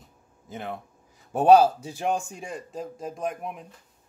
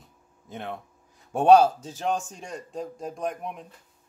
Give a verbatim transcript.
You know. But wow, did y'all see that, that, that black woman